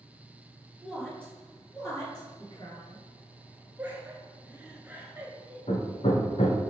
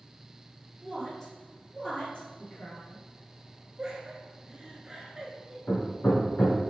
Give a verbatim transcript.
What? What? he cried.